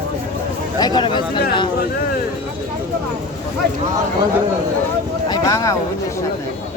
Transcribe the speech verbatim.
এই করে বেশি না ভাই ভাঙা হচ্ছে